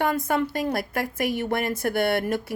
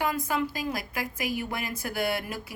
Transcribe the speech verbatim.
on something, like let's say you went into the Nook and